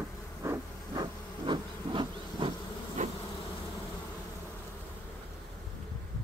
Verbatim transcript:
(no speech)